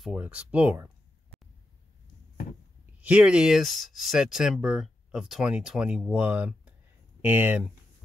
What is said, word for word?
for Explorer. Here it is, September of twenty twenty-one, and